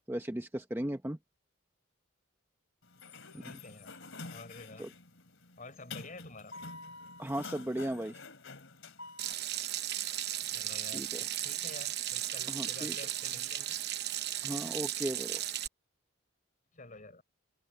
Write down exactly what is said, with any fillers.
तो ऐसे डिस्कस करेंगे अपन। और, और सब बढ़िया है तुम्हारा? हाँ सब बढ़िया भाई। ठीक है ठीक है यार, चल हाँ ठीक है। हाँ ओके ब्रो, चलो यार।